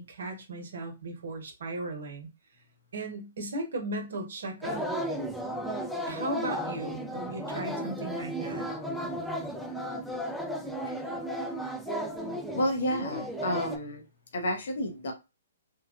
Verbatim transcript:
catch myself before spiraling. And it's like a mental checkup. How about you? Have you tried something like that? Well, yeah. Um, I've actually done.